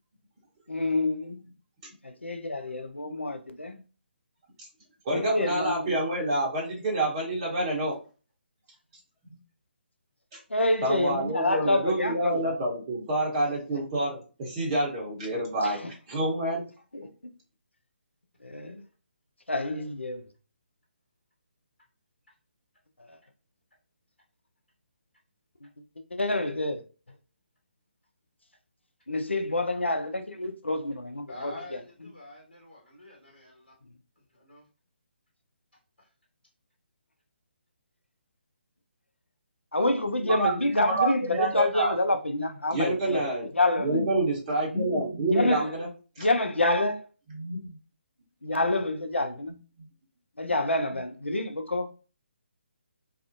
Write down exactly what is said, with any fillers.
Hmm. Aja jadi ya, gua mau aja deh. Warga penala api yang mana? Balik ke dah, balik lah mana no? Eh, tahu ada tahu yang ada tahu. Tukar kan ada tukar, si jalan biar baik. Komen. Eh, tahu je. Eh, Nasib बहुत अच्छा है लेकिन ये क्रोध में होने में बहुत किया awak juga dia mandi gambar ini kerana jauh jauh dah lapin lah dia kan jalan dia kan distract lah dia kan dia kan jalan jalan bisa jalan kan jalan apa green buko